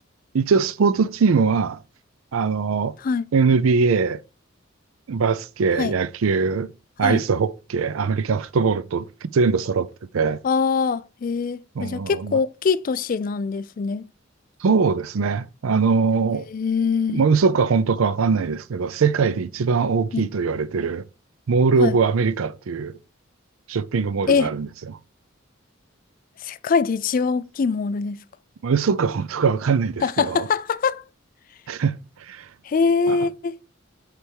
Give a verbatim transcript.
一応スポーツチームは、あの、はい。エヌビーエー、バスケ、はい。野球、アイスはい。ホッケー、アメリカンフットボールと全部揃ってて、ああ、へえ。あ、じゃあ結構大きい都市なんですね。そうですね。あへの、もうえ。嘘か本当かわかんないですけど、世界で一番大きいと言われているモール・オブ・はい。アメリカっていうショッピングモールがあるえ、んですよ。世界で一番大きいモールですか？まあ、嘘か本当かわかんないですけど、へあ、え。